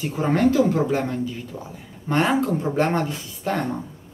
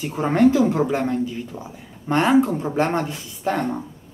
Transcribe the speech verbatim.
Sicuramente è un problema individuale, ma è anche un problema di sistema.